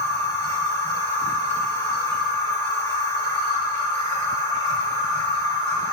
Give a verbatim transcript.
(no speech)